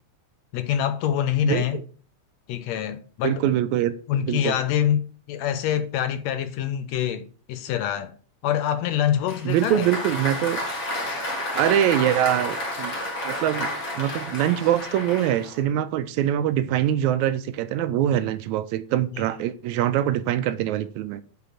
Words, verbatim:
लेकिन अब तो वो नहीं रहे। बिल्कुल ठीक है। बट बिल्कुल बिल्कुल उनकी बिल्कुल यादें ऐसे प्यारी प्यारी फिल्म के इससे रहा है। और आपने लंच बॉक्स देखा बिल्कुल है? बिल्कुल। मैं तो, अरे यार, मतलब मतलब लंच बॉक्स तो वो है, सिनेमा को सिनेमा को डिफाइनिंग जॉनरा जिसे कहते हैं ना, वो है लंच बॉक्स। एकदम ड्रा- एक जॉनरा को डिफाइन कर देने वाली फिल्म है।